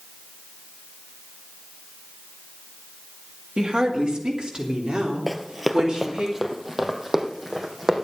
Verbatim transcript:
She hardly speaks to me now. When she paid